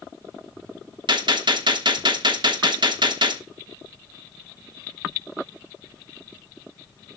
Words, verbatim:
(no speech)